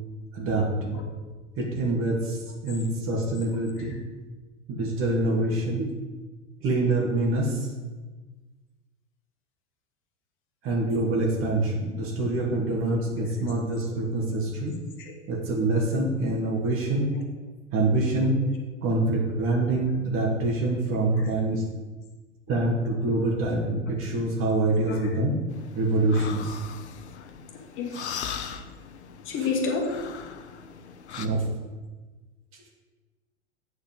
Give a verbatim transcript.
adapt. It invests in sustainability, digital innovation, cleanliness, and global expansion. The story of McDonald's is not just business history, it's a lesson in innovation, ambition, conflict branding, adaptation from Chinese time to global time. It shows how ideas become revolutions. Yes. Should we stop? No.